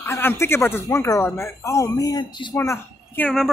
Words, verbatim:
I'm thinking about this one girl I met. Oh man, she's one of, I can't remember.